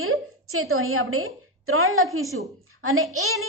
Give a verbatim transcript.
છે તો અહીં આપણે ત્રણ લખીશું અને એ